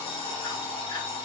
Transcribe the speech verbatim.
(no speech)